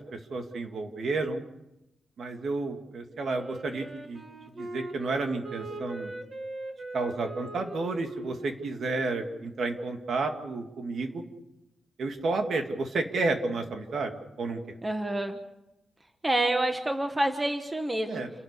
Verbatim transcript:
pessoas se envolveram, mas eu eu sei lá, eu gostaria de de de dizer que não era a minha intenção te causar tanta dor e se você quiser entrar em contato comigo, eu estou aberto. Você quer retomar essa amizade ou não quer? Aham. É, eu acho que eu vou fazer isso mesmo. É.